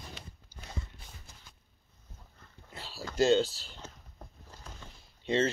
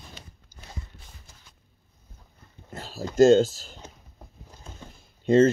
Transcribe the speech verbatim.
like this. Here's